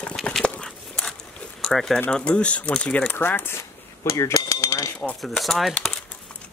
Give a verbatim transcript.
Crack that nut loose. Once you get it cracked, put your adjustable wrench off to the side.